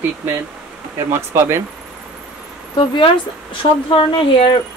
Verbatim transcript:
Treatment, hair mask পাবেন। তো viewers, সব ধরনের হেয়ার